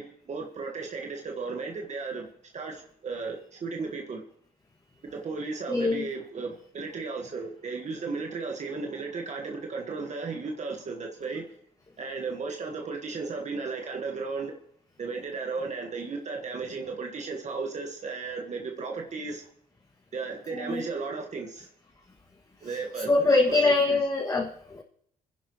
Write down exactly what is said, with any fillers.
more protest against the government, they are start uh, shooting the people with the police or maybe uh, military also. They use the military also. Even the military can't able to control the youth also. That's why. And uh, most of the politicians have been uh, like underground. They went it around, and the youth are damaging the politicians' houses and maybe properties. They are, they damage a lot of things. They, uh, so twenty-nine. Uh,